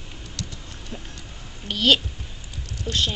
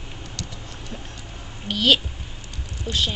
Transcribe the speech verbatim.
Yeah. Oh shit.